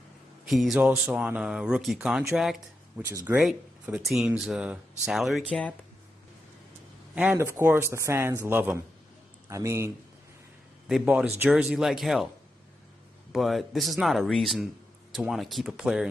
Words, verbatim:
He's also on a rookie contract, which is great for the team's uh, salary cap. And of course, the fans love him. I mean, they bought his jersey like hell. But this is not a reason to want to keep a player